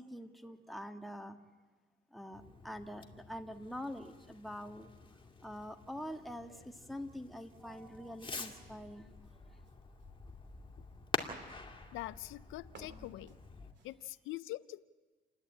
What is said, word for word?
seeking truth and uh, uh, and uh, and uh, knowledge above uh, all else is something I find really inspiring. That's a good takeaway. It's easy to